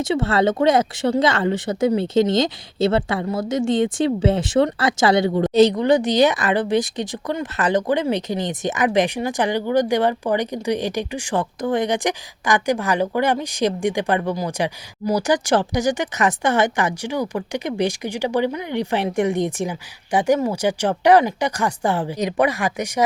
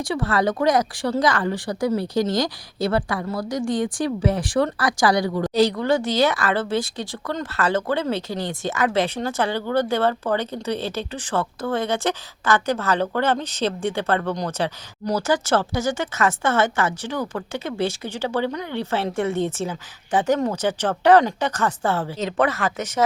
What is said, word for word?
কিছু ভালো করে একসঙ্গে আলুর সাথে মেখে নিয়ে এবার তার মধ্যে দিয়েছি বেসন আর চালের গুঁড়ো। এইগুলো দিয়ে আরও বেশ কিছুক্ষণ ভালো করে মেখে নিয়েছি। আর বেসন আর চালের গুঁড়ো দেওয়ার পরে কিন্তু এটা একটু শক্ত হয়ে গেছে, তাতে ভালো করে আমি শেপ দিতে পারবো মোচার। মোচার চপটা যাতে খাস্তা হয় তার জন্য উপর থেকে বেশ কিছুটা পরিমাণে রিফাইন তেল দিয়েছিলাম, তাতে মোচার চপটা অনেকটা খাস্তা হবে। এরপর হাতের সাহায্যে